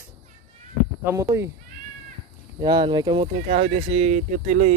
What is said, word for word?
kamutoy. Yan, may kamutong kahoy din si Tito Loy.